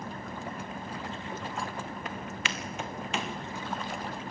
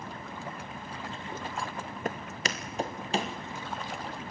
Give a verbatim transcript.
(no speech)